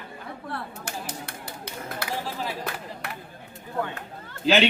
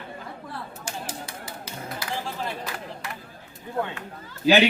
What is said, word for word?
या